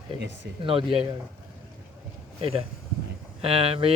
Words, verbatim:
নদিয়ায় এটা হ্যাঁ